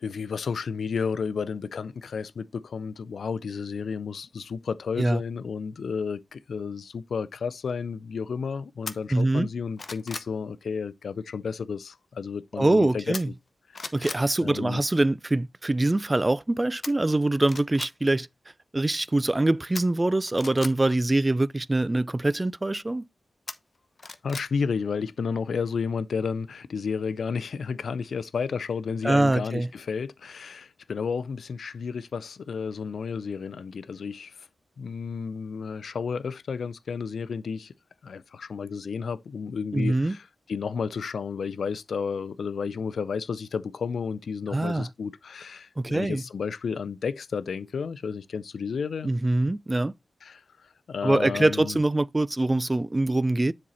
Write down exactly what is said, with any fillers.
irgendwie über Social Media oder über den Bekanntenkreis mitbekommt: „Wow, diese Serie muss super toll Ja. sein und, äh, g äh, super krass sein“, wie auch immer. Und dann schaut man Mhm. sie und denkt sich so: „Okay, gab jetzt schon Besseres“, also wird man irgendwie Oh, okay. vergessen. Okay, hast du warte mal, Ähm hast du denn für für diesen Fall auch 'n Beispiel? Also, wo du dann wirklich vielleicht richtig gut so angepriesen wurdest, aber dann war die Serie wirklich 'ne 'ne komplette Enttäuschung? Ah, schwierig, weil ich bin dann auch eher so jemand, der dann die Serie gar nicht gar nicht erst weiterschaut, wenn sie einem Ah, gar nicht okay. gefällt. Ich bin aber auch 'n bisschen schwierig, was, äh, so neue Serien angeht. Also, ich f hm, äh, schaue öfter ganz gerne Serien, die ich einfach schon mal gesehen habe, um irgendwie Mhm. die noch mal zu schauen, weil ich weiß da also, weil ich ungefähr weiß, was ich da bekomme und die sind auch meistens Ah, gut. Wenn ich jetzt okay. zum Beispiel an Dexter denke, ich weiß nicht, kennst du die Serie? Mhm, ja. Aber erklär trotzdem Ähm noch mal kurz, worum's so im Groben geht.